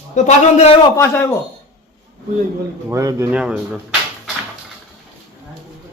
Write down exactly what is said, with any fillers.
તો પાછો અંદર આવ્યો પાછો આવ્યો કોઈ ગોલી મને દુનિયા ભાઈ